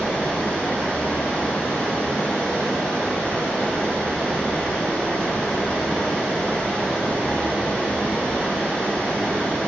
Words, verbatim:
(no speech)